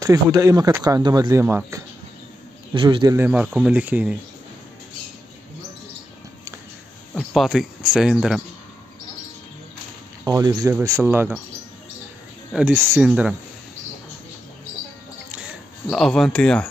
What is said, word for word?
تخيفو دائما كتلقى عندهم هاد لي مارك، جوج ديال لي مارك هما اللي كاينين. الباطي تسعين درهم، اوليف جبل سلاقة هادي ستين درهم. الافانتيا